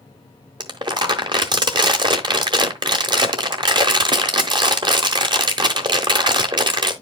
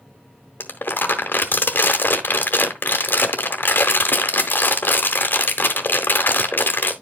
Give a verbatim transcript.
(no speech)